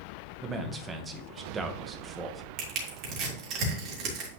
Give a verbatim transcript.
The man's fancy was doubtless at fault.